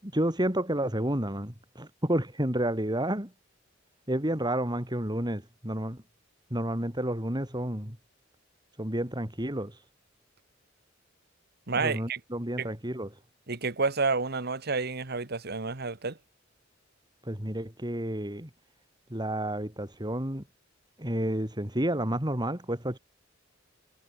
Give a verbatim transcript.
Yo siento que la segunda, man. Porque en realidad es bien raro, man, que un lunes. Normal, normalmente los lunes son, son bien tranquilos. Los Mae, ¿y lunes qué, son bien qué- tranquilos. y qué cuesta una noche ahí en esa habitación, en ese hotel? Pues mire que la habitación eh, sencilla, la más normal, cuesta